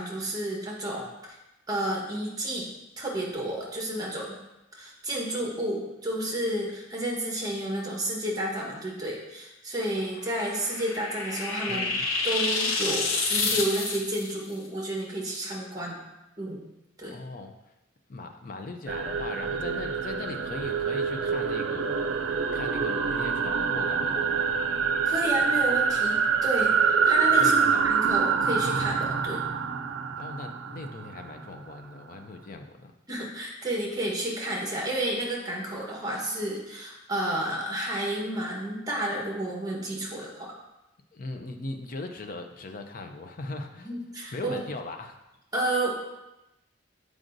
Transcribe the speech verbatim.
就是那种呃遗迹特别多，就是那种建筑物，就是好像之前有那种世界大战嘛，对不对？所以在世界大战的时候，他们都有遗留那些建筑物，我觉得你可以去参观。嗯，对。哦，马马六甲的话，然后在那里在那里可以可以去看那个看那个那些船过港口吗？可以啊，没有问题。对，它那边是港口，可以去看的。对。哦，那那东西还蛮壮观的，我还没有见过呢。对，你可以去看一下，因为那个港口的话是。呃，还蛮大的，如果我没有记错的话。嗯，你你觉得值得值得看不？没有门票吧？呃，